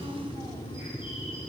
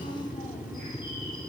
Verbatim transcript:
(no speech)